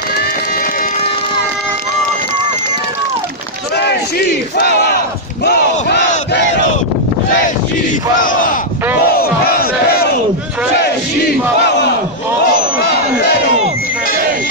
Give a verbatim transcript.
Cześć chwała bohaterom! Cześć chwała bohaterom! Cześć chwała bohaterom!